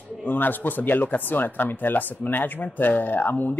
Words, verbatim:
una risposta di allocazione tramite l'asset management. Eh, Amundi